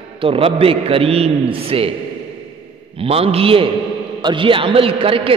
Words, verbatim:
तो रब्बे करीम से मांगिए और ये अमल करके